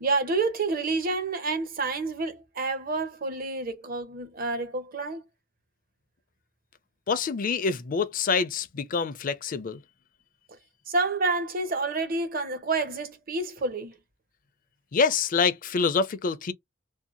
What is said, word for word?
Yeah, do you think religion and science will ever fully recog- uh, recognize? Possibly if both sides become flexible. Some branches already con- coexist peacefully. Yes, like philosophical theory.